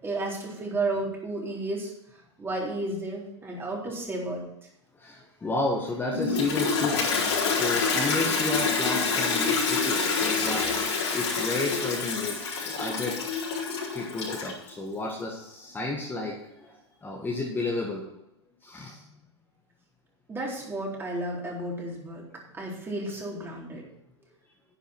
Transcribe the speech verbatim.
He has to figure out who he is, why he is there, and how to save Earth. Wow, so that's a serious twist. So amnesia plots can be tricky. So but it's very exciting. I bet he pulls it off. So what's the science like? Uh, is it believable? That's what I love about his work. I feel so grounded.